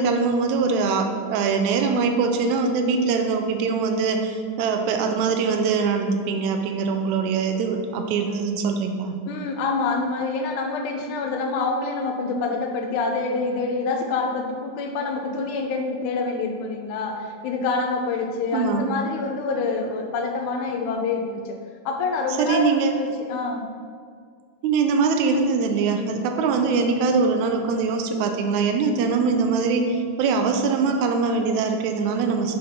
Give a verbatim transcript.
கிளம்பும்போது ஒரு அ அ நேரம் ஆயிப்போச்சுன்னா வந்து வீட்ல இருக்கவங்ககிட்டயும் வந்து அ இப்ப அது மாதிரி வந்து நடந்துப்பீங்க அப்படிங்கிற உங்களுடைய இது அப்படி இருந்ததுன்னு சொல்றீங்களா? ம். ஆமா. அந்த மாதிரி ஏன்னா நம்ம டென்ஷனா வருது இல்லாம அவங்களையும் நம்ம கொஞ்சம் பதட்டப்படுத்தி, அத எடு, இத எடு ஏதாச்சும் கா இப்ப து குறிப்பா நமக்கு துணி எங்கன்னு தேட வேண்டியிருக்கும் இல்லைங்களா? இது காணாம போயிடுச்சு. ஆமா. அந்த மாதிரி வந்து ஒரு ஒரு பதட்டமான இதுவாவே இருந்துச்சு. அப்புறம் நான் ரொம்ப சரி நாள் நீங்க யோசிச்சு ஆ. நீங்க இந்த மாதிரி இருந்தது இல்லையா? அதுக்கப்புறம் வந்து என்னைக்காவது ஒரு நாள் உட்காந்து யோசிச்சு பார்த்தீங்களா? என்ன தினமும் இந்த மாதிரி ஒரே அவசரமா கிளம்ப வேண்டியதா இருக்கு. இதனால நம்ம